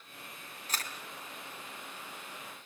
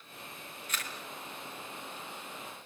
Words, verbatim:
(no speech)